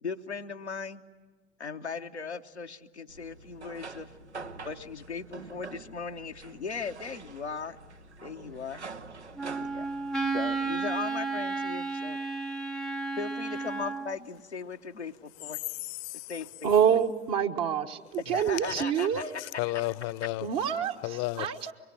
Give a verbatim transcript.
good friend of mine. I invited her up so she could say a few words of what she's grateful for this morning. If she, yeah, there you are. There you are. Yeah. So these are all my friends here. So feel free to come off mic and say what you're grateful for. Oh my gosh. Can I meet you? Hello, hello. What? Hello. I